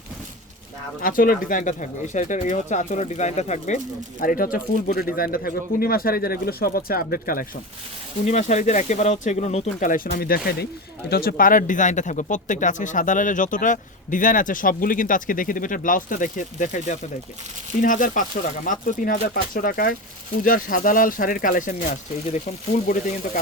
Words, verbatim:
আঁচলের ডিজাইনটা থাকবে, এই শাড়িটার এই হচ্ছে আঁচলের ডিজাইনটা থাকবে, আর এটা হচ্ছে ফুল বডি ডিজাইনটা থাকবে। পূর্ণিমা শাড়িদের এগুলো সব হচ্ছে আপডেট কালেকশন, পূর্ণিমা শাড়িদের একেবারে হচ্ছে এগুলো নতুন কালেকশন। আমি দেখাই দিই, এটা হচ্ছে পাড়ের ডিজাইনটা থাকবে প্রত্যেকটা। আজকে সাদা লালে যতটা ডিজাইন আছে সবগুলি কিন্তু আজকে দেখিয়ে দেবে। এটা ব্লাউজটা দেখে দেখাই দিই আপনাদেরকে। তিন হাজার পাঁচশো টাকা, মাত্র তিন হাজার পাঁচশো টাকায় পূজার সাদা লাল শাড়ির কালেকশন নিয়ে আসছে। এই যে দেখুন ফুল বডিতে কিন্তু